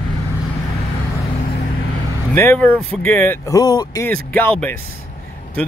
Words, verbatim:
Never forget who is Galvez.